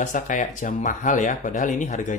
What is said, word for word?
Rasa kayak jam mahal ya, padahal ini harganya